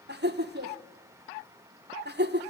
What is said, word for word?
(no speech)